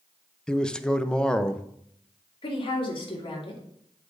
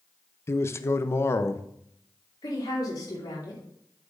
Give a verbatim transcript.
He was to go tomorrow. Pretty houses stood round it.